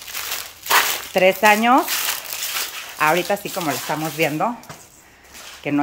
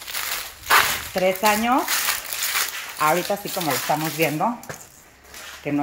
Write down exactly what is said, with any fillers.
tres años. Ahorita así como lo estamos viendo, que no